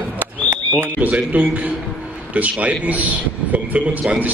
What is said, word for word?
Und Versendung des Schreibens vom fünfundzwanzigsten